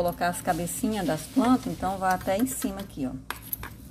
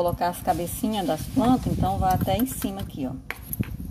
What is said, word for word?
Colocar as cabecinhas das plantas, então vai até em cima aqui, ó.